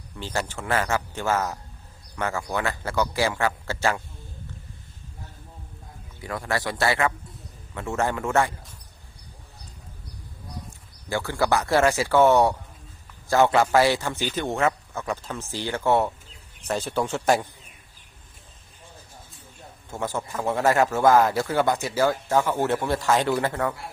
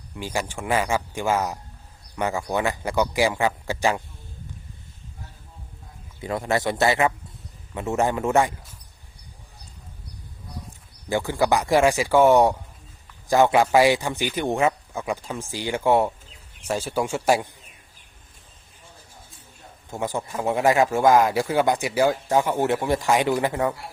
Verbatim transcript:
มีกันชนหน้าครับที่ว่ามากับหัวนะแล้วก็แก้มครับกระจังพี่น้องท่านใดสนใจครับมาดูได้มาดูได้เดี๋ยวขึ้นกระบะเครื่องอะไรเสร็จก็จะเอากลับไปทำสีที่อู่ครับเอากลับทำสีแล้วก็ใส่ชุดตรงชุดแต่งโทรมาสอบถามกันก็ได้ครับหรือว่าเดี๋ยวขึ้นกระบะเสร็จเดี๋ยวจะเอาเข้าอู่เดี๋ยวผมจะถ่ายให้ดูนะพี่น้อง